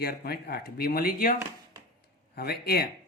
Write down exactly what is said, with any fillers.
અગિયાર પોઈન્ટ આઠ બી મળી ગયો. હવે એ